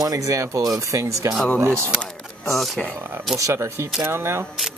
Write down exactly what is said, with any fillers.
One example of things gone wrong. Of a misfire. Okay. So, uh, we'll shut our heat down now.